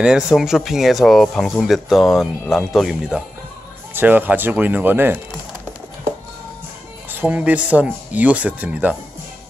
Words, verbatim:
엔에스 홈쇼핑에서 방송됐던 랑떡입니다. 제가 가지고 있는 거는 손빗선 이 호 세트입니다.